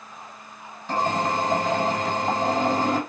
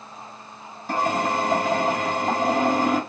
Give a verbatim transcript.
(no speech)